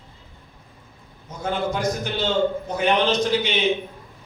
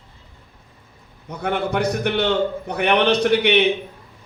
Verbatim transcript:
ఒకనొక పరిస్థితుల్లో ఒక యవనస్తుడికి